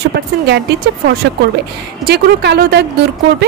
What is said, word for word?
একশো percent guarantee যে ফর্সা করবে, যেগুলো কালো দাগ দূর করবে